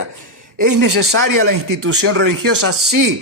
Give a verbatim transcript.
¿Es necesaria la institución religiosa? Sí.